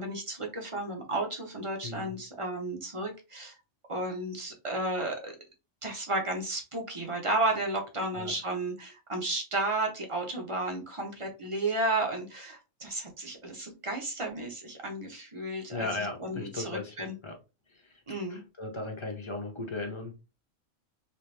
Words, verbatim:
bin ich zurückgefahren mit'm Auto von Mhm. Deutschland, ähm, zurück und, äh, das war ganz spooky, weil da war der Lockdown dann Ja. schon am Start, die Autobahn komplett leer und das hat sich alles so geistermäßig angefühlt, als Ja, ich ja, dann ich das zurück weiß ich noch, bin. ja. Mhm. Da daran kann ich mich auch noch gut erinnern.